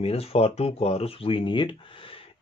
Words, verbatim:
means for two cars we need